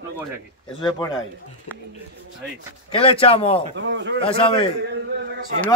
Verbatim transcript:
No coge aquí. Eso se pone ahí. Ahí. ¿Qué le echamos? Ya sabéis. Si no